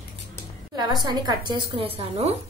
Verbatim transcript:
Flowers అన్ని cut చేసుకునేసాను.